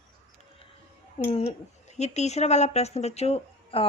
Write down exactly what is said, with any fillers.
ये तीसरा वाला प्रश्न बच्चों